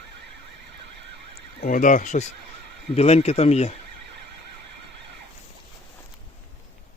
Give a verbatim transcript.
О, да, щось біленьке там є.